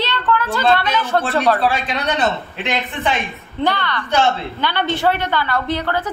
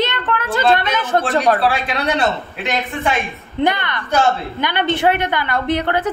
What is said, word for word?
বিয়ে করেছে ঝামেলা সহ্য করো করাই কেন জানো এটা এক্সারসাইজ না বুঝতে হবে না না বিষয়টা তা না ও বিয়ে করেছে